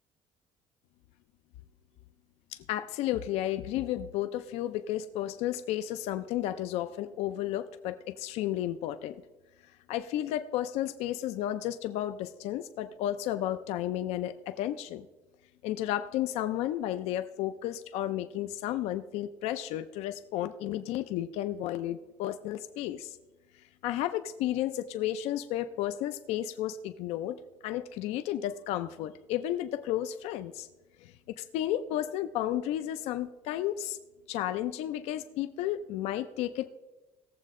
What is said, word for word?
Absolutely, I agree with both of you because personal space is something that is often overlooked but extremely important. I feel that personal space is not just about distance but also about timing and attention. Interrupting someone while they are focused or making someone feel pressured to respond immediately can violate personal space. I have experienced situations where personal space was ignored and it created discomfort, even with the close friends. Explaining personal boundaries is sometimes challenging because people might take it